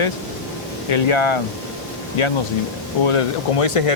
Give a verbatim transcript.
Él ya, ya nos, como dice